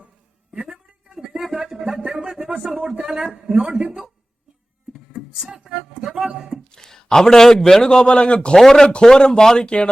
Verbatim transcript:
Anybody can believe that that temple Devasam Board Kala, not Hindu? Sir, there was. അവിടെ വേണുഗോപാൽ അങ്ങ് ഘോര ഘോരം വാദിക്കുകയാണ്.